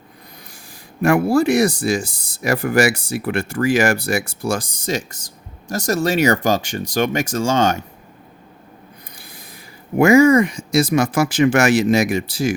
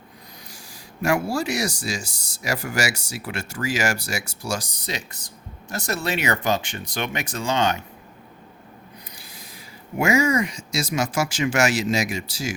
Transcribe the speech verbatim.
Now what is this f of x is equal to three abs x plus six? That's a linear function, so it makes a line. Where is my function value at negative two?